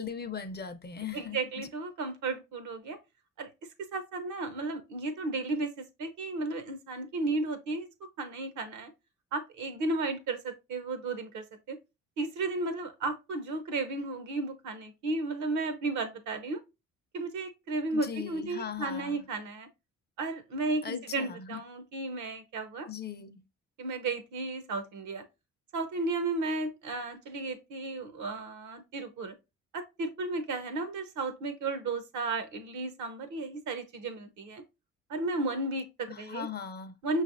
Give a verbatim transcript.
जल्दी भी बन जाते हैं। एग्ज़ैक्टली जी। तो वो कम्फर्ट फूड हो गया और इसके साथ-साथ ना मतलब ये तो डेली बेसिस पे कि मतलब इंसान की नीड होती है, इसको खाना ही खाना है। आप एक दिन अवॉइड कर सकते हो, दो दिन कर सकते हो। तीसरे दिन मतलब आपको जो क्रेविंग होगी वो खाने की मतलब मैं अपनी बात बता रही हूँ, कि मुझे एक क्रेविंग होती है कि जी, मुझे ये हाँ, खाना ही हाँ। खाना है। और मैं एक इंसिडेंट अच्छा, बताऊँ कि मैं क्या हुआ जी। कि मैं गई थी साउथ इंडिया। साउथ इंडिया में मैं अ, चली गई थी अ, तिरुपुर। अब तिरुपुर में क्या है ना उधर साउथ में केवल डोसा, इडली, सांभर यही सारी चीज़ें मिलती हैं और मैं वन वीक तक रही। हाँ, हाँ। वन